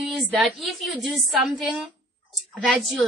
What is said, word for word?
is that if you do something that you